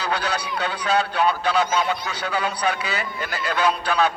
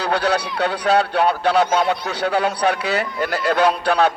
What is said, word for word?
উপজেলা শিক্ষা অফিসার জনাব মোহাম্মদ খুরশেদ আলম স্যারকে এবং জনাব